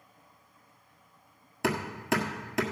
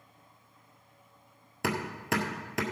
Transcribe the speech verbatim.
(no speech)